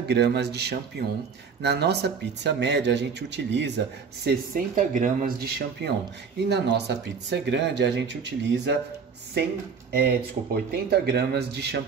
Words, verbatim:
gramas de champignon. Na nossa pizza média a gente utiliza sessenta gramas de champignon e na nossa pizza grande a gente utiliza cem, é, desculpa, oitenta gramas de champignon.